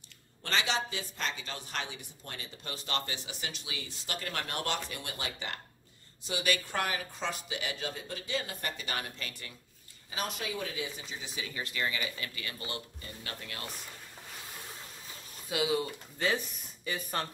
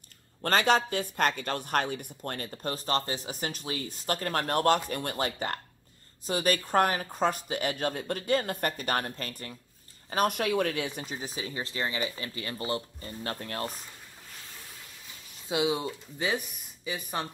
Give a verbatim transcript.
When I got this package, I was highly disappointed. The post office essentially stuck it in my mailbox and went like that. So they kind of crushed the edge of it, but it didn't affect the diamond painting. And I'll show you what it is since you're just sitting here staring at an empty envelope and nothing else. So this is something